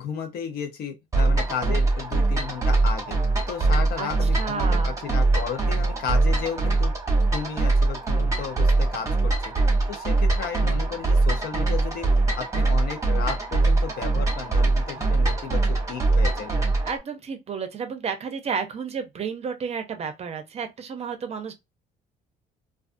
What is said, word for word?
ঘুমাতেই গিয়েছি আ মানে কাজের দুই তিন ঘন্টা আগে। তো সারাটা রাত আমি আচ্ছা। ঘুমাতে পারছি না। পরের দিন আমি কাজে যেয়েও কিন্তু ঘুমিয়ে আছি বা ঘুমন্ত অবস্থায় কাজ করছি। তো সেক্ষেত্রে আমি মনে করি যে সোশ্যাল মিডিয়া যদি আপনি অনেক রাত পর্যন্ত ব্যবহার করেন তাহলে কিন্তু এটা একটা নেতিবাচক দিক হয়ে যায়। একদম ঠিক বলেছেন এবং দেখা যায় যে এখন যে ব্রেইন রটিং এর একটা ব্যাপার আছে, একটা সময় হয়তো মানুষ